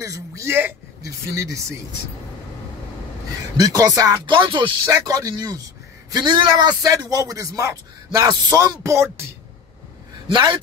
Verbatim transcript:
is where the Finidi said. Because I had gone to check all the news. Finidi never said the word with his mouth. Now somebody, now